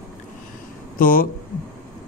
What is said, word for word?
तो